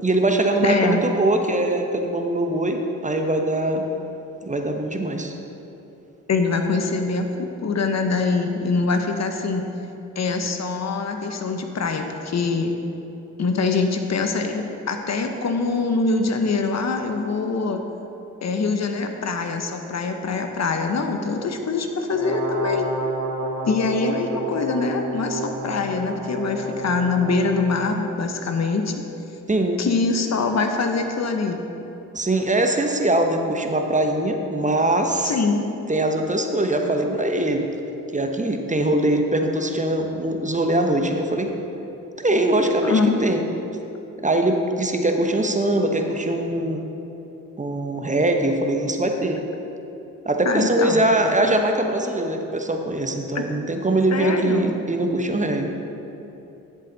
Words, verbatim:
E ele vai chegar numa época muito boa, que é pelo nome do boi, aí vai dar, vai dar bom demais. Ele vai conhecer bem a cultura, né, daí, e não vai ficar assim, é só na questão de praia, porque muita gente pensa, até como no Rio de Janeiro, ah, eu vou, é, Rio de Janeiro é praia, só praia, praia, praia. Não, tem outras coisas pra fazer também. E aí é a mesma coisa, né, não é só praia, né, porque vai ficar na beira do mar, basicamente, Sim. que só vai fazer aquilo ali. Sim, é essencial, né, curtir uma prainha, mas Sim. tem as outras coisas, já falei pra ele, que aqui tem rolê, ele perguntou se tinha uns rolê à noite, eu falei, tem, logicamente que tem. Aí ele disse que quer curtir um samba, quer curtir um, um reggae, eu falei, isso vai ter. Até porque São Luís é a, é a Jamaica brasileira, né, que o pessoal conhece, então não tem como ele vir aqui e não curtir um reggae.